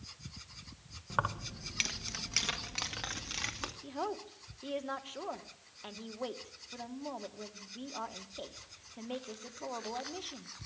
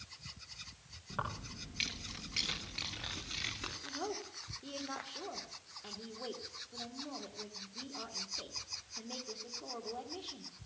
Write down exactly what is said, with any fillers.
He hopes. He is not sure. And he waits for the moment when we are in space to make this deplorable admission.